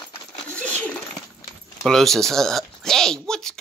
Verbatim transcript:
Below says, uh, hey, what's